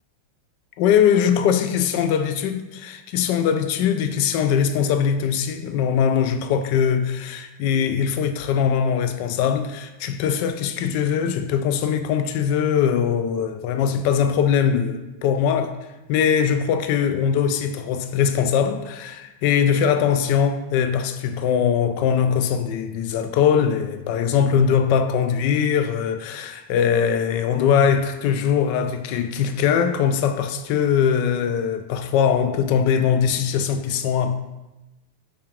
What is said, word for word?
Oui, oui, je crois que c'est question d'habitude, question d'habitude et question de responsabilité aussi. Normalement, je crois que et il faut être normalement responsable. Tu peux faire ce que tu veux, tu peux consommer comme tu veux. Euh, vraiment, c'est pas un problème pour moi. Mais je crois que on doit aussi être responsable et de faire attention euh, parce que quand, quand on consomme des, des alcools, euh, par exemple, on ne doit pas conduire. Euh, euh, on doit être toujours avec quelqu'un comme ça parce que euh, parfois on peut tomber dans des situations qui sont